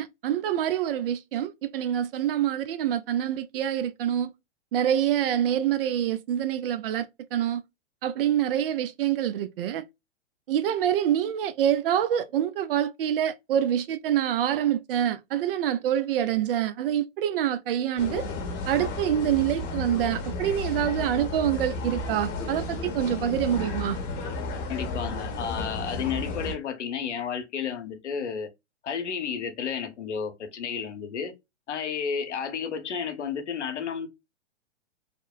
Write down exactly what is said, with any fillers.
அந்த மாரி ஒரு விஷயம், இப்ப நீங்க சொன்ன மாதிரி நம்ம தன்னம்பிக்கையா இருக்கணும். நெறைய நேர்மறை சிந்தனைகள வளர்த்துக்கணும். அப்படின்னு நெறைய விஷயங்கள் இருக்கு. இத மாரி நீங்க ஏதாவது உங்க வாழ்க்கையில ஒரு விஷயத்த நான் ஆரம்பிச்சேன். அதுல நான் தோல்வி அடைஞ்சேன். அத இப்படி நான் கையாண்டு அடுத்து இந்த நிலைக்கு வந்தேன். அப்படின்னு ஏதாவது அனுபவங்கள் இருக்கா? அத பத்தி கொஞ்சம் பகிர முடியுமா? கண்டிப்பாங்க. ஆ அதன் அடிப்படையில பார்த்தீங்கன்னா, என் வாழ்க்கையில வந்துட்டு கல்வி விகிதத்தில எனக்கு கொஞ்சம் பிரச்சனைகள் வந்தது. அ எ அதிகபட்சம் எனக்கு வந்துட்டு நடனம்